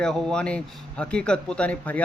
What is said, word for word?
હોવાની હકીકત પોતાની ફરિયાદ